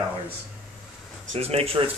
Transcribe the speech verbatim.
dollars. So just make sure it's